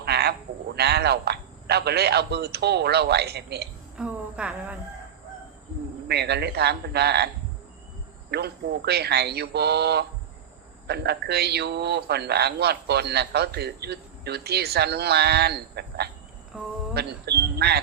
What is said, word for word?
หาปู่นะเราอะเราก็เลยเอาเบอร์โทรเราไว้ให้แม่โอ้ค่ะแม่วันแม่ก็เลยถามเพิ่นว่าอันหลวงปู่เคยให้อยู่บ่เพิ่นว่าเคยอยู่เพิ่นว่างวดก่อนน่ะเขาถืออยู่อยู่ที่สนุมานเพิ่นว่าโอ้เพิ่นเพิ่นมา